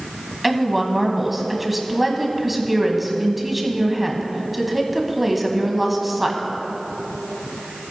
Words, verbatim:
Every one marvels at your splendid perseverance in teaching your hand to take the place of your lost sight.